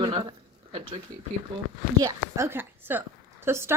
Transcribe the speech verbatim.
enough educate people. Yeah, okay, so to start